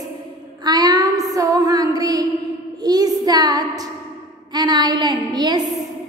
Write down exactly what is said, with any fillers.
I am so hungry. Is that an island? Yes,